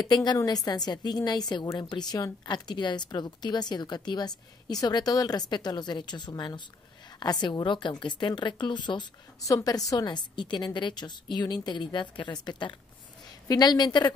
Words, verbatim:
que tengan una estancia digna y segura en prisión, actividades productivas y educativas y sobre todo el respeto a los derechos humanos. Aseguró que aunque estén reclusos, son personas y tienen derechos y una integridad que respetar. Finalmente,